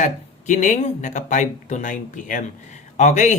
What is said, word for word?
kining naka five to nine p m Okay?